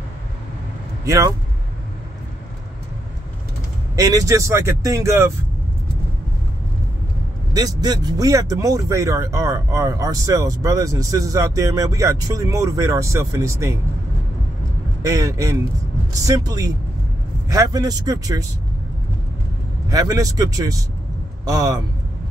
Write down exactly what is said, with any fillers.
You know? And it's just like a thing of this, this we have to motivate our, our, our ourselves, brothers and sisters out there, man. We got to truly motivate ourselves in this thing. And, and simply having the scriptures, having the scriptures, um,